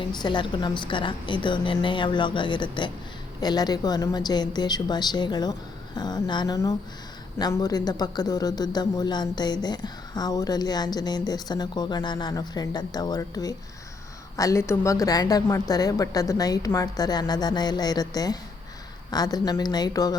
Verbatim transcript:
Friends ಎಲ್ಲರಿಗೂ ನಮಸ್ಕಾರ. ಇದು ನಿನ್ನೆಯ ವ್ಲಾಗ್ ಆಗಿರುತ್ತೆ. ಎಲ್ಲರಿಗೂ ಹನುಮ ಜಯಂತಿಯ ಶುಭಾಶಯಗಳು. ನಾನು ನಮ್ಮೂರಿಂದ ಪಕ್ಕದೂರು ದುದ್ದಮೂಲ ಅಂತ ಇದೆ, ಆ ಊರಲ್ಲಿ ಆಂಜನೇಯನ ದೇವಸ್ಥಾನಕ್ಕೆ ಹೋಗೋಣ ನಾನು ಫ್ರೆಂಡ್ ಅಂತ ಹೊರಟ್ವಿ. ಅಲ್ಲಿ ತುಂಬ ಗ್ರ್ಯಾಂಡಾಗಿ ಮಾಡ್ತಾರೆ, ಬಟ್ ಅದು ನೈಟ್ ಮಾಡ್ತಾರೆ, ಅನ್ನದಾನ ಎಲ್ಲ ಇರುತ್ತೆ. ಆದರೆ ನಮಗೆ ನೈಟ್ ಹೋಗೋಕ್ಕೆ